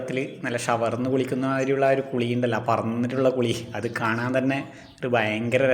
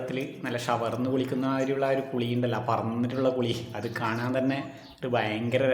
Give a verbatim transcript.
നല്ല ഷവർന്ന് കുളിക്കുന്ന മാതിരിയുള്ള ഒരു കുളി ഉണ്ടല്ലോ, പറന്നിട്ടുള്ള കുളി, അത് കാണാൻ തന്നെ ഒരു ഭയങ്കര